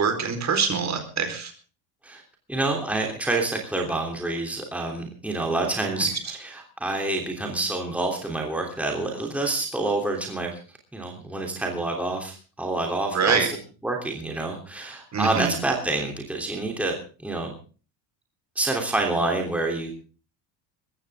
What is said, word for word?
work and personal life? You know, I try to set clear boundaries. Um, you know, a lot of times Nice. I become so engulfed in my work that it it does spill over into my, you know, when it's time to log off, I'll log off while Right. still working, you know. Uh, that's a Mhm. bad thing because you need to, you know, set a fine line where you